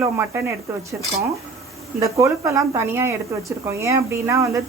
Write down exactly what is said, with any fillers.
Kilo mutton எடுத்து வச்சுருக்கோம். இந்த கொழுப்பெல்லாம் தனியாக எடுத்து வச்சுருக்கோம். ஏன் அப்படின்னா வந்து